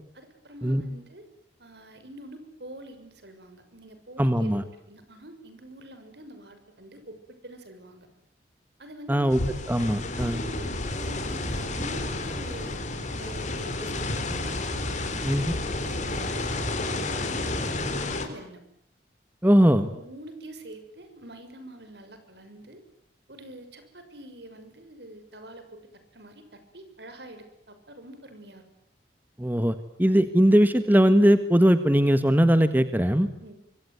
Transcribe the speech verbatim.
அதுக்கப்புறமா ம். வந்து அ இன்னொன்னு போலின்னு சொல்லுவாங்க. நீங்க போலி ஆமாமா. கேள்விப்பட்டுருப்பீங்க. ஆனா, எங்க ஊர்ல வந்து அந்த வார்த்தை வந்து ஒப்பிட்டுன்னு சொல்லுவாங்க. அது ஆ வந்து ஒப்பிட்டு ஆமா. ஆ. ம்ஹ்ம். வெல்லம். ஓஹோ! இது மூணுத்தையும் சேர்த்து மைதா மாவுல நல்லா கலந்து, ஒரு சப்பாத்திய வந்து தவால போட்டு தட்டுற மாரி தட்டி, அழகா எடுத்து சாப்பிட்டா ரொம்ப அருமையா இருக்கும். ஓஹோ! இது இந்த விஷயத்துல வந்து பொதுவா இப்ப நீங்க சொன்னதால கேட்கிறேன். ம்.